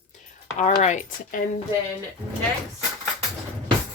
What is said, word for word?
All right, and then next